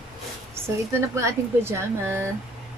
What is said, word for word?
So, ito na po ang ating pajama.